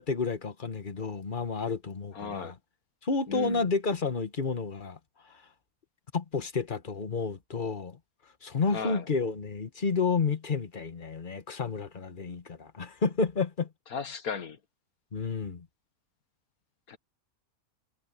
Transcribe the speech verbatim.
手ぐらいかわかんないけど、まあまああると思うかはら、相い。う当なん。でかさの生き物が闊歩してたと思うと、その風はい。景をね、一度見てみたいんだよね。草むらからでいいから。確かに。うん。